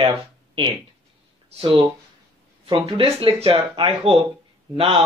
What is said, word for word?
F eight. So from today's lecture, I hope now